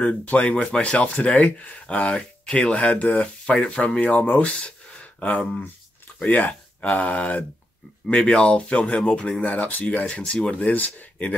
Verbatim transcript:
playing with myself today. Uh, Kayla had to fight it from me almost. Um, but yeah, uh, maybe I'll film him opening that up so you guys can see what it is. And